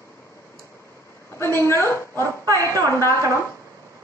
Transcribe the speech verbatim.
അപ്പൊ നിങ്ങളും ഉറപ്പായിട്ടും ഉണ്ടാക്കണം.